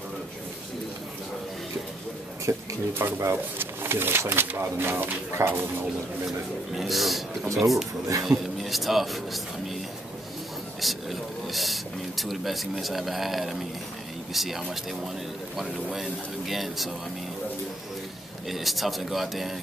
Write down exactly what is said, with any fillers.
Can, can you talk about, you know, things bottom out, Kyle and Nolan? I mean, I mean it's, it's I mean, over for them. I mean, it's tough. It's, I mean, it's, it's, I mean, two of the best teammates I ever had. I mean, and you can see how much they wanted wanted to win again. So, I mean, it, it's tough to go out there and